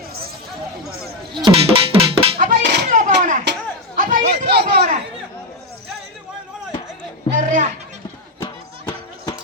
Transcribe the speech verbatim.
அப்ப இது போறா அப்ப இது போறா